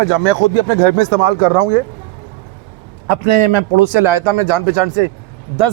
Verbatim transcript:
मैं खुद भी अपने घर में इस्तेमाल कर रहा हूँ। ये अपने मैं पड़ोस से लाया था, मैं जान पहचान से दस